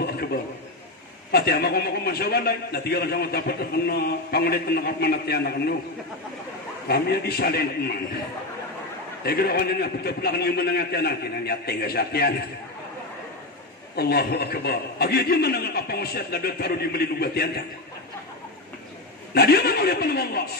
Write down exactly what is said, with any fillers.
Akbar. Pati ama ko makuman sa walay, natigal sa mga dapat na pangulit na nakapmanatiyan na kano. Kami yung di silent man. Tegro ko na nga, pagkaplakan yung manangatiyan natin, ang yating sa tiyan. Allahu Akbar. Agi dia man nga kapangusyat na doon taro di malilugatiyan ka. Na dia man ulit pa ng Allah.